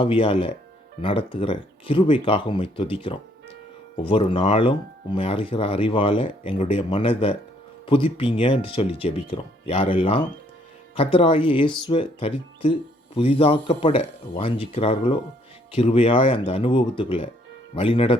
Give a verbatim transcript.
ஆவியால் நடத்துகிற கிருபைக்காக உம்மை துதிக்கிறோம். ஒவ்வொரு நாளும் உம்மை அறிகிற அறிவால் எங்களுடைய மனதை புதுப்பிங்க என்று சொல்லி ஜெபிக்கிறோம். யாரெல்லாம் கர்த்தராகிய இயேசுவை தரித்து புதிதாக்கப்பட வாஞ்சிக்கிறார்களோ கிருபையாய் அந்த அனுபவத்துக்குள்ளே வழிநடத்த